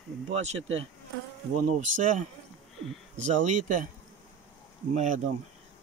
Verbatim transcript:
Бачите, воно все залите медом.